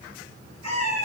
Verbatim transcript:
(no speech)